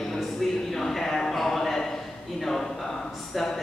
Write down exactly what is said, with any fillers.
You sleep, you don't have all that, you know, um, stuff that